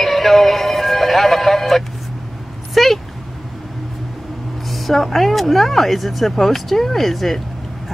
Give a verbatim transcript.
See? So I don't know. Is it supposed to? Is it?